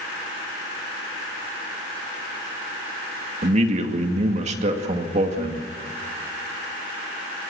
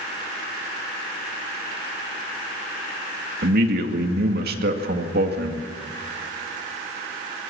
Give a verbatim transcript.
Immediately Numa stepped from above him.